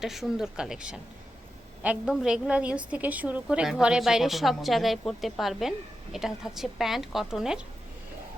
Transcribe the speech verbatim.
একটা সুন্দর কালেকশন, একদম রেগুলার ইউজ থেকে শুরু করে ঘরে বাইরে সব জায়গায় পরতে পারবেন। এটা থাকছে প্যান্ট কটনের,